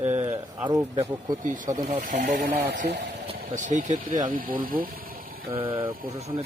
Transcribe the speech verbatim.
আরও ব্যাপক ক্ষতি সাধন হওয়ার সম্ভাবনা আছে। সেই ক্ষেত্রে আমি বলবো প্রশাসনের